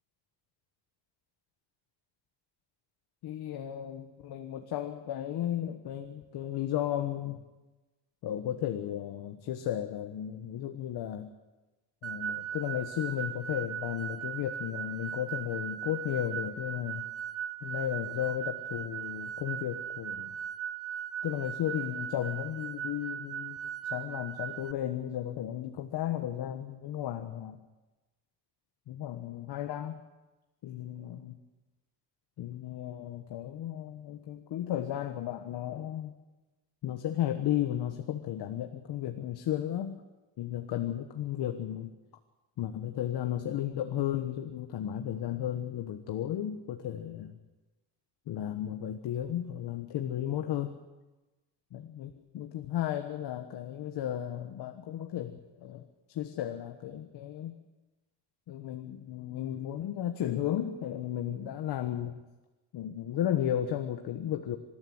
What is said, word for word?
thì à, mình một trong cái cái, cái lý do cậu có thể à, chia sẻ là ví dụ như là à, tức là ngày xưa mình có thể làm được cái việc mà mình có thể ngồi code nhiều được, nhưng mà hôm nay là do cái đặc thù công việc của, tức là ngày xưa thì chồng vẫn đi, đi, đi sáng làm sáng tối về, nhưng giờ có thể ông đi công tác một thời gian nước ngoài là cũng khoảng hai năm, thì, thì ờ, cái cái quỹ thời gian của bạn nó nó sẽ hẹp đi và nó sẽ không thể đảm nhận những công việc ngày xưa nữa. Thì giờ cần một cái công việc mà cái thời gian nó sẽ linh động hơn, ví dụ như thoải mái thời gian hơn, như là buổi tối có thể làm một vài tiếng hoặc làm thêm remote hơn. Đấy. Cái thứ hai nữa là cái bây giờ bạn cũng có thể ờ, chia sẻ là cái cái mình mình muốn uh, chuyển hướng, thì mình đã làm rất là nhiều trong một cái lĩnh vực rồi,